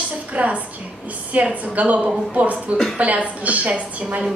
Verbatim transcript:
в краске, и сердце галопом упорствует, пляски счастья молю.